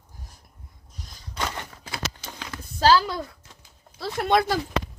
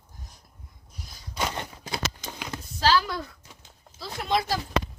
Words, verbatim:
самих... Тут ще можна